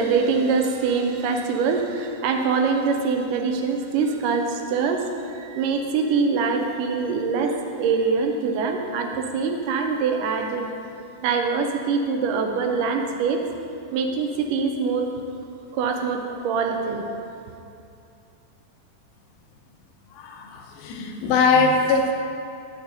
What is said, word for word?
celebrating the same festival and following the same traditions. These cultures made city life feel less alien to them. At the same time, they added diversity to the urban landscapes, making cities more cosmopolitan. But